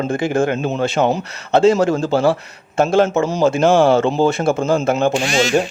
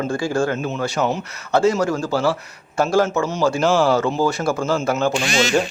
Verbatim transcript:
பண்ணுறதுக்கே கிட்டத்தட்ட ரெண்டு மூணு வருஷம் ஆகும். அதே மாதிரி வந்து பார்த்தீங்கன்னா தங்கலான் படமும் பார்த்தீங்கன்னா ரொம்ப வருஷத்துக்கு அப்புறம் தான் அந்த தங்கலான் படமும் வருது.